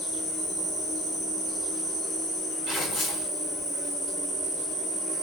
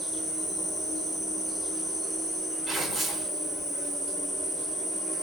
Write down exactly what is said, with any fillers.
(no speech)